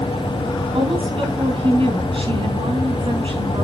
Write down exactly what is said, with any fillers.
Almost before he knew it, she had won the exemption